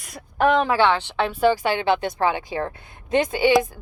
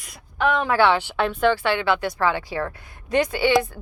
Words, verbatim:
Oh my gosh, I'm so excited about this product here. This is